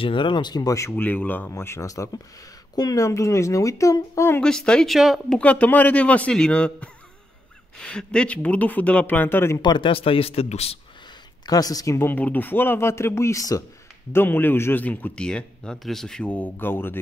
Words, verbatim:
În general am schimbat și uleiul la mașina asta acum. Cum ne-am dus noi să ne uităm, am găsit aici bucată mare de vaselină. Deci burduful de la planetară din partea asta este dus. Ca să schimbăm burduful ăla va trebui să dăm uleiul jos din cutie, da? Trebuie să fie o gaură de